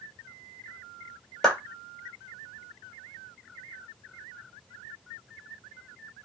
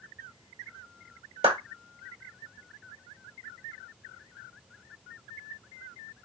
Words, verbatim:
(no speech)